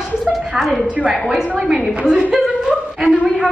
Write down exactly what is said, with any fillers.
She's like padded too. I always feel like my nipples are visible. And then we have